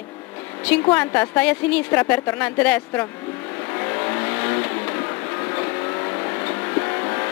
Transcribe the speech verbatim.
cinquanta, stai a sinistra per tornante destro.